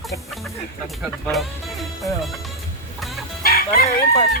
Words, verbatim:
Tangkad ba? Ayun. Pare, yung part.